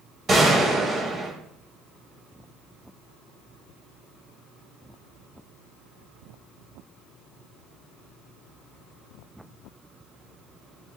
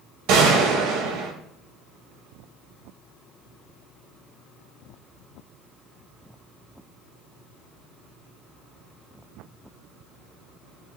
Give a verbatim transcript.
(no speech)